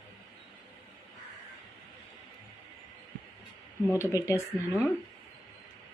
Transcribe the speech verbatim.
మూత పెట్టేస్తున్నాను.